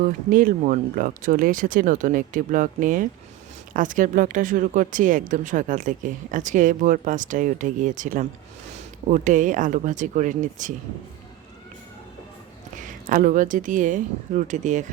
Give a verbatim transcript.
Nilmon blog চলে এসেছে নতুন একটি ব্লগ নিয়ে। আজকের ব্লগটা শুরু করছি একদম সকাল থেকে। আজকে ভোর পাঁচটায় উঠে গিয়েছিলাম, উঠেই আলু ভাজি করে নিচ্ছি। আলু ভাজি দিয়ে রুটি দিয়ে